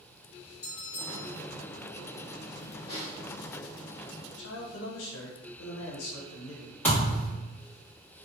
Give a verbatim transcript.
Child put on the shirt, but the man slipped a new.